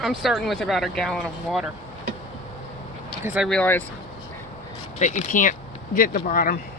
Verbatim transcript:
I'm starting with about a gallon of water because I realize that you can't get the bottom